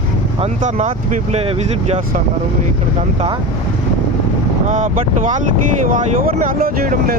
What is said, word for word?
అంతా north పీపులే visit చేస్తున్నారు ఇక్కడికి అంతా. బట్ వాళ్ళకి ఎవరిని అలో చేయడం లేదు.